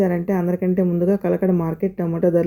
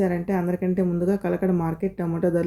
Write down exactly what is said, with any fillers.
అంటే అందరికంటే ముందుగా కలకడ మార్కెట్ టమాటో ధరలు